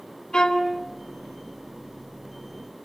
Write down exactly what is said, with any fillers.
(no speech)